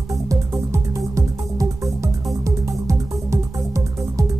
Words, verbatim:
(no speech)